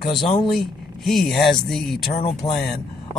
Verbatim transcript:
because only He has the eternal plan.